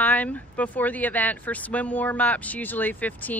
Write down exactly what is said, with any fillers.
time before the event for swim warm-ups, usually fifteen